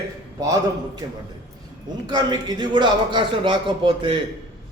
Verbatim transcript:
పాదం ముఖ్యమండి. ఇంకా మీకు ఇది కూడా అవకాశం రాకపోతే